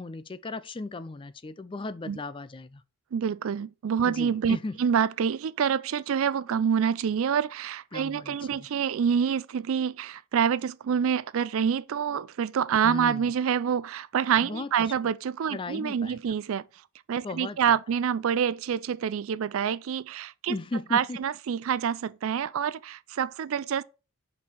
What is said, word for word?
होनी चाहिए, करप्शन कम होना चाहिए, तो बहुत हुँ। बदलाव आ जाएगा। बिल्कुल, बहुत ही जी। बेहतरीन बात कही कि करप्शन जो है वो कम होना चाहिए और कम कहीं न होना कहीं चाहिए। देखिए यही स्थिति प्राइवेट स्कूल में अगर रही तो फिर तो आम आदमी हुँ। जो है वो पढ़ा ही नहीं बहुत पाएगा मुश्किल, बच्चों को, पढ़ा ही इतनी नहीं महँगी पाएगा। फ़ीस है। वैसे बहुत देखिए ज़्यादा। आपने ना बड़े अच्छे-अच्छे तरीके बताए कि किस प्रकार से ना सीखा जा सकता है और सबसे दिलचस्प